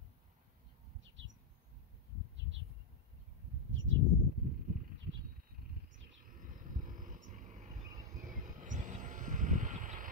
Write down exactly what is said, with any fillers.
(no speech)